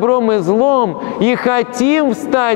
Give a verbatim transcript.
добром и злом, и хотим встать